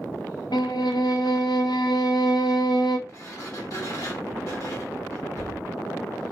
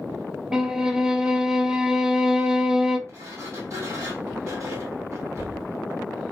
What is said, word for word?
(no speech)